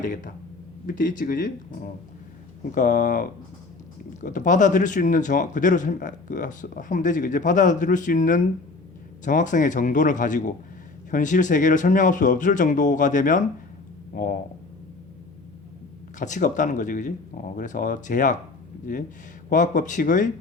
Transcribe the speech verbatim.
되겠다. 밑에 있지, 그지? 어. 그러니까 어떤 받아들일 수 있는 정확 그대로 그, 하면 되지, 그지? 받아들일 수 있는 정확성의 정도를 가지고 현실 세계를 설명할 수 없을 정도가 되면 어, 가치가 없다는 거지, 그지? 어, 그래서 제약, 그지? 과학 법칙의